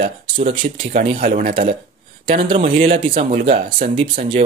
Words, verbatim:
सुरक्षित ठिकाणी हलवण्यात आलं. त्यानंतर महिलेला तिचा मुलगा संदीप संजय